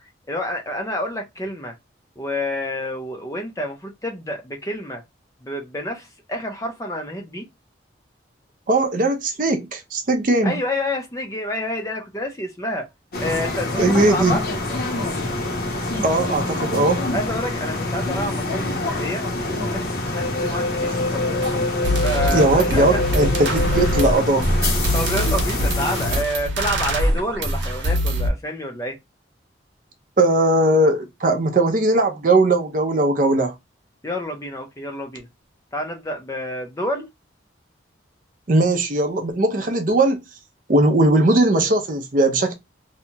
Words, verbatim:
اللي هو انا أنا اقول لك كلمه و... و... وانت المفروض تبدا بكلمه ب... بنفس اخر حرف انا نهيت بيه. اه لعبة سنيك سنيك جيم. ايوه ايوه ايوه سنيك جيم، ايوه هي دي انا كنت ناسي اسمها. آه ايوه هي دي. اه اعتقد اه عايز اقول لك انا كنت عايز العب يا واد يا واد انت جيت لقضاء. طب يلا بينا تعالى. آه تلعب على اي دول ولا حيوانات ولا اسامي ولا ايه؟ آه ما تيجي نلعب جولة وجولة وجولة. يلا بينا. اوكي يلا بينا. تعال نبدأ بالدول. ماشي يلا. ممكن نخلي الدول والمدن المشهورة في بشكل